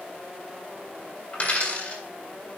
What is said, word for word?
(no speech)